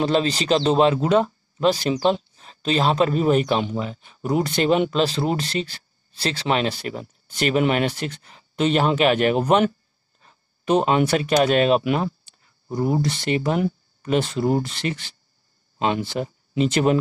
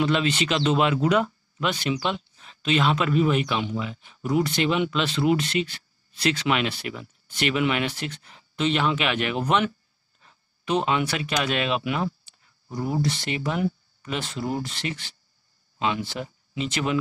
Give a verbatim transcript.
मतलब इसी का दो बार गुणा, बस सिंपल। तो यहाँ पर भी वही काम हुआ है, root seven plus root six, six minus seven, seven minus six, तो यहाँ क्या आ जाएगा वन। तो आंसर क्या आ जाएगा अपना, root seven plus root six answer, नीचे वन